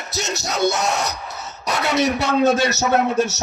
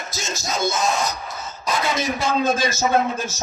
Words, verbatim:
ইনশাআল্লাহ আগামীর বাংলাদেশ হবে আমাদের